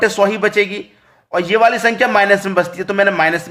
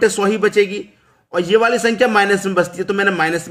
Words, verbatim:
सौ ही बचेगी और ये वाली संख्या माइनस में बचती है तो मैंने माइनस